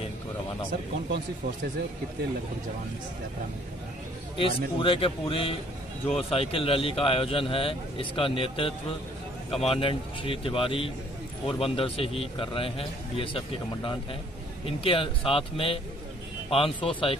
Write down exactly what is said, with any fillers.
इनको रवाना सर कौन कौन सी फोर्सेज है और कितने लगभग जवान इस यात्रा में? इस पूरे के पूरी जो साइकिल रैली का आयोजन है इसका नेतृत्व कमांडेंट श्री तिवारी पोरबंदर से ही कर रहे हैं, बीएसएफ के कमांडेंट हैं। इनके साथ में पाँच सौ साइकिल